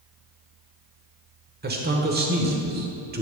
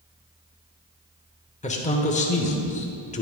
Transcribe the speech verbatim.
Ashtanga sneezes to